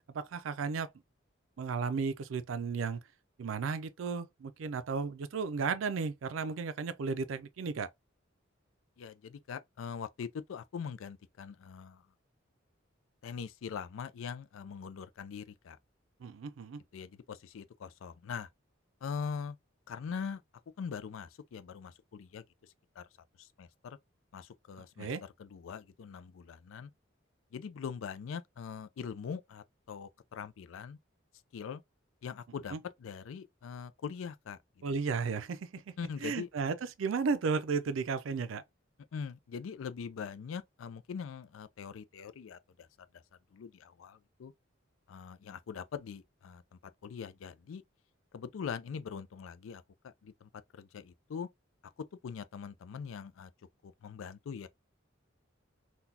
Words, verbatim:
Apakah Kakaknya mengalami kesulitan yang gimana gitu mungkin atau justru nggak ada nih karena mungkin Kakaknya kuliah di teknik ini, Kak? Ya, jadi Kak, eee, waktu itu tuh aku menggantikan, eee, teknisi lama yang, eee, mengundurkan diri, Kak, Mhm mhm. gitu ya. Jadi posisi itu kosong. Nah, eee, karena aku kan baru masuk ya, baru masuk kuliah gitu sekitar satu semester, masuk ke Oke. semester kedua gitu, enam bulanan. Jadi belum banyak, eee, ilmu atau keterampilan, skill yang aku Mhm. dapat dari, eee, kuliah, Kak, gitu. Kuliah ya. Mhm, jadi Nah terus gimana tuh waktu itu di kafenya, Kak? Mhm, jadi lebih banyak, eee, mungkin yang, eee, teori-teori ya atau dasar-dasar dulu di awal gitu, eee, yang aku dapat di, eee, tempat kuliah. Jadi kebetulan ini beruntung lagi aku, Kak, di tempat kerja itu aku tuh punya teman-teman yang, eee, cukup membantu ya.